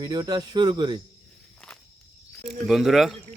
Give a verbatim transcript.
ভিডিওটা শুরু করি বন্ধুরা।